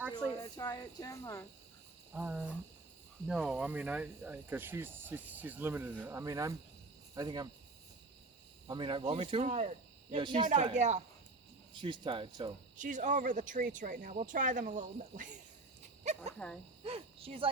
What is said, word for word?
Actually, you want to try it, Jim, or? Um, no, I mean, I, because she's, she's she's limited. I mean, I'm, I think I'm. I mean, I want me to? Tired. Yeah, she's no, no, tired. Yeah. She's tired, so. She's over the treats right now. We'll try them a little bit later. Okay. She's like.